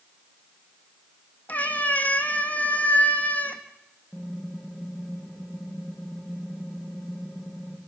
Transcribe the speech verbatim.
(no speech)